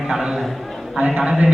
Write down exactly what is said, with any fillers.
கடல்ல அந்த கடல்